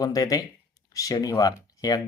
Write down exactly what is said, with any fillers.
कोणतं येते? शनिवार. हे